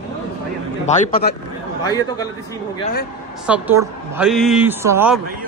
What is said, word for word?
भाई पता भाई ये तो गलत सीन हो गया है, सब तोड़ भाई साहब।